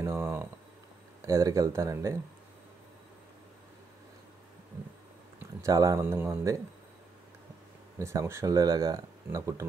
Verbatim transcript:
నేను ఎదరికి వెళ్తానండి. చాలా ఆనందంగా ఉంది మీ సమక్షంలో ఇలాగా నా పుట్టిన